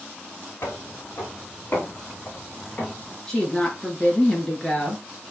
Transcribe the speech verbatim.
She is not forbidding him to go.